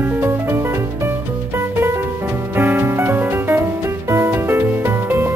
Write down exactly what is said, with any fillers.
(no speech)